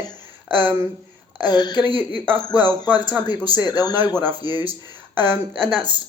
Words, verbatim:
Um, uh, gonna uh, well, by the time people see it, they'll know what I've used, um, and that's